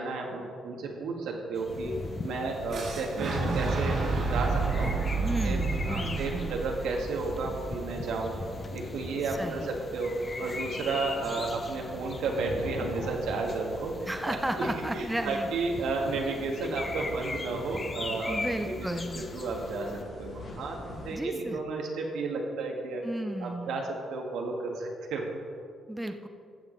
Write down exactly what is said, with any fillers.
है उनसे पूछ सकते हो कि मैं अ, स्टेप बाय स्टेप कैसे जा सकता हूँ। स्टेप अ, हुँ, स्टेप हुँ। स्ट्रगल कैसे होगा कि मैं जाऊँ। एक तो ये आप कर सही। सकते हो और दूसरा अ, अपने फ़ोन का बैटरी हमेशा चार्ज रखो ताकि राइट, ताकि अ, नेविगेशन आपका बंद ना हो अ, बिल्कुल। नेविगेशन के थ्रू आप जा सकते हो। हाँ, तो जी, ये सर। दोनों स्टेप ये लगता है कि अ, आप हुँ, जा सकते हो, फ़ॉलो कर सकते हो। बिल्कुल।